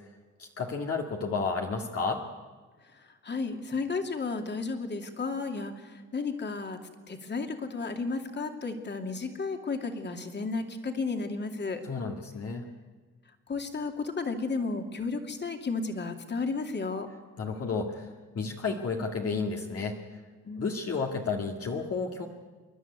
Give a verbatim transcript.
きっかけになる言葉はありますか？はい、災害時は大丈夫ですかや何かつ手伝えることはありますかといった短い声かけが自然なきっかけになります。そうなんですね。こうした言葉だけでも協力したい気持ちが伝わりますよ。なるほど。短い声かけでいいんですね。物資を分けたり、情報を共